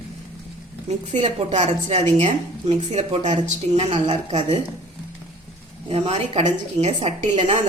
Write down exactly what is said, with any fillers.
மிக்சியில் போட்டு அரைச்சிடாதீங்க. மிக்சியில் போட்டு அரைச்சிட்டிங்கன்னா நல்லா இருக்காது. இந்த மாதிரி கடைஞ்சிக்கிங்க. சட்டி இல்லைன்னா